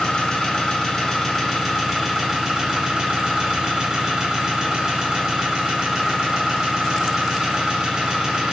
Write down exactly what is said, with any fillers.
(no speech)